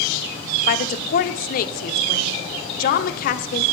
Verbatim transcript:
By the deported snakes, he explained. John McCaskill